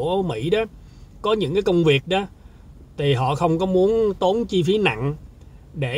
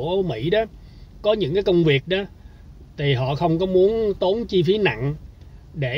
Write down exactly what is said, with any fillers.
Ở Mỹ đó có những cái công việc đó thì họ không có muốn tốn chi phí nặng để